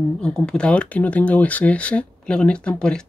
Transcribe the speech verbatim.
a un computador que no tenga U S B C, la conectan por esta.